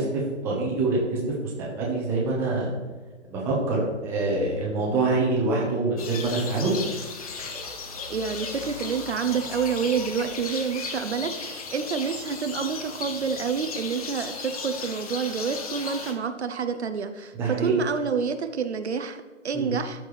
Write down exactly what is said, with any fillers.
في طريقي وركّزت في مستقبلي زي ما أنا بافكّر آآ الموضوع هييجي لوحده من غير ما أنا أساعده؟ يعني فكرة إن أنت عندك أولوية دلوقتي وهي مستقبلك، أنت مش هتبقى متقبّل أوي إن أنت تدخل في موضوع الجواز طول ما أنت معطّل حاجة تانية، ده فطول ما حقيقي. أولويتك النجاح، إمم. انجح